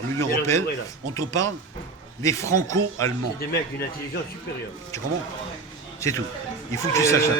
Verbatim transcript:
L'Union européenne, on te parle des franco-allemands. C'est des mecs d'une intelligence supérieure. Tu comprends? C'est tout. Il faut que tu saches ça.